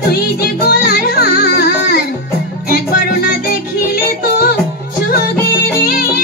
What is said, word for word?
তুই যে গোলার হার একবারও না দেখিলে তো